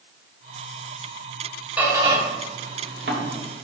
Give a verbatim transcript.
(no speech)